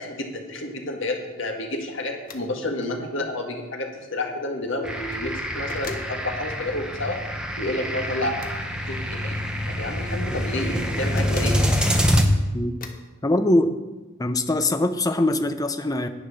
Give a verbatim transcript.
جدًا، رخم جدًا بجد، ما بيجيبش حاجات مباشرة من المنهج، لأ هو بيجيب حاجات اختراع كده من دماغه، ويمسك مثلًا أربع، خمس تجارب سوا ويقول لك بقى طلّع طب يا عم الحاج طب ليه؟ بتعمل معايا كده ليه؟ إمم. أنا برضه أنا مست استغربت بصراحة أمّا سمعت كده، أصل إحنا